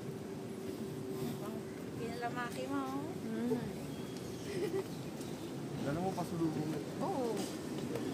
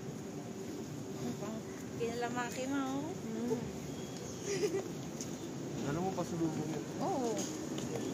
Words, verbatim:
Pinalamaki mo. Hmm. Alam mo pasulubong yun? Oo.